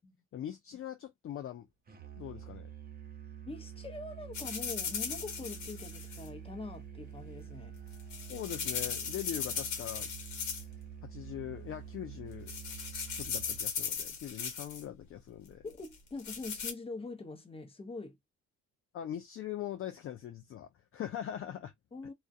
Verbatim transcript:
ミスチルはちょっとまだどうですかね。ミスチルはなんかもう物心ついた時からいたなっていう感じですね。そうですね。デビューが確かはちじゅういやきゅうじゅう時だった気がするので、きゅうじゅうに、さんぐらいだった気がするんで。なんかその数字で覚えてますね。すごい。あ、ミスチルも大好きなんですよ実は。